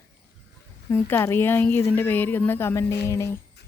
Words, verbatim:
നിങ്ങൾക്ക് അറിയാമെങ്കിൽ ഇതിൻ്റെ പേര് ഒന്ന് കമൻറ്റ് ചെയ്യണേ.